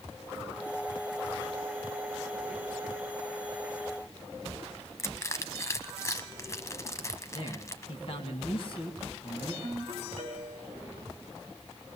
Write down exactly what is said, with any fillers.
There, he found a new suit.